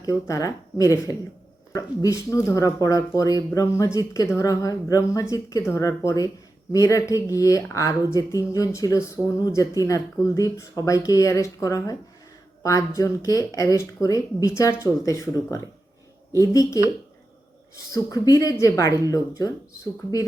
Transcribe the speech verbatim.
কেউ তারা মেরে ফেলল। বিষ্ণু ধরা পড়ার পরে ব্রহ্মজিৎকে ধরা হয়। ব্রহ্মজিৎকে ধরার পরে মেরাঠে গিয়ে আরও যে তিনজন ছিল, সোনু, যতীন আর কুলদীপ, সবাইকেই অ্যারেস্ট করা হয়। পাঁচজনকে অ্যারেস্ট করে বিচার চলতে শুরু করে। এদিকে সুখবীরের যে বাড়ির লোকজন, সুখবীর